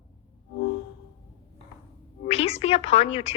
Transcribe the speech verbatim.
Peace be upon you too.